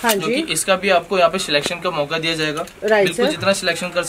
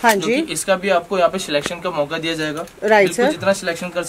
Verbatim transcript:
हाँ जी, इसका भी आपको यहाँ पे सिलेक्शन का मौका दिया जाएगा। बिल्कुल जितना सिलेक्शन कर